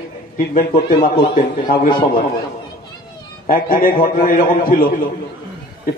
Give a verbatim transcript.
Treatment করতে মা করতেন ঠাকুরের সময়। একদিন এই ঘটনা এরকম ছিল,